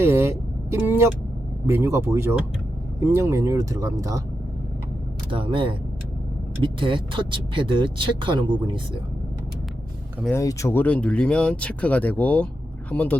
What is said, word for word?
입력 메뉴가 보이죠? 입력 메뉴로 들어갑니다. 그 다음에 밑에 터치패드 체크하는 부분이 있어요. 그러면 이 조그를 누르면 체크가 되고 한 번 더